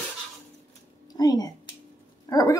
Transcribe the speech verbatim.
Ain't it? All right, we're going